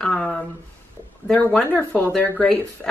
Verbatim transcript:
Um, they're wonderful. They're great